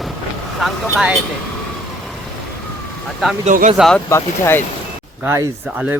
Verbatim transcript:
सांगतो काय आहे ते. आता आम्ही दोघंच आहोत, बाकीचे आहेत. गाईज आलोय